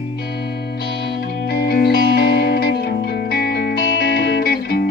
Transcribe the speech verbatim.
(no speech)